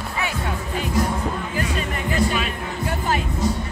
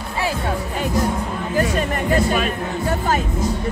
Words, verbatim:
Hey, hey, good. Good shit, man. Good shit. Good fight.